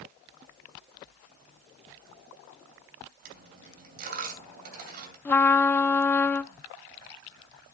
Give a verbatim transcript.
(no speech)